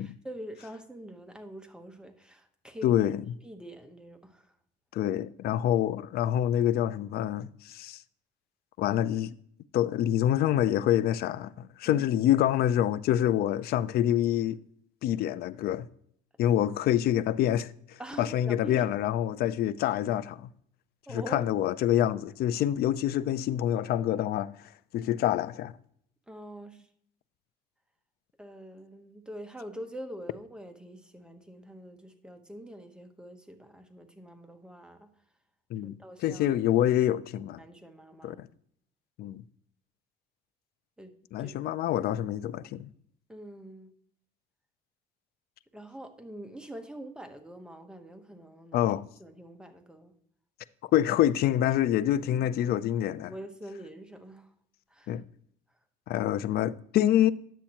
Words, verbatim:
就比如张信哲的《爱如潮水》，K 歌对必点这种。对，然后然后那个叫什么，完了李都李宗盛的也会那啥，甚至李玉刚的这种，就是我上 K T V 必点的歌，因为我可以去给他变，把声音给他变了，然后我再去炸一炸场，就是看着哦我这个样子，就是新，尤其是跟新朋友唱歌的话，就去炸两下。哦，是，嗯，对，还有周杰伦，我也挺喜欢听他的，就是比较经典的一些歌曲吧，什么《听妈妈的话》，什么嗯，《稻香》，这些也我也有听了，《南拳妈妈》。对，嗯，呃，对，南拳妈妈我倒是没怎么听。嗯，然后你你喜欢听伍佰的歌吗？我感觉可能男生哦，喜欢听伍佰的歌，会会听，但是也就听那几首经典的，《摩登森林》什么。嗯，还有什么叮